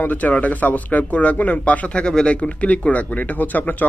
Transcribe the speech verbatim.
আমাদের চ্যানেলটাকে সাবস্ক্রাইব করে রাখবেন এবং পাশে থাকা বেল আইকন ক্লিক করে রাখবেন। এটা হচ্ছে আপনার